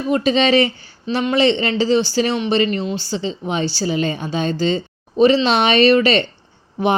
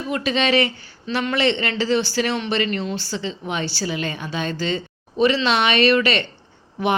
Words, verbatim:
കൂട്ടുകാരെ, നമ്മൾ രണ്ട് ദിവസത്തിന് മുമ്പ് ഒരു ന്യൂസ് വായിച്ചല്ലേ, അതായത് ഒരു നായയുടെ